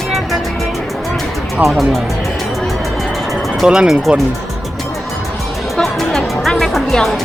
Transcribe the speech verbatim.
อ๋อทำไงโต๊ะละหนึ่งคนโต๊ะนึงนั่งได้คนเดียว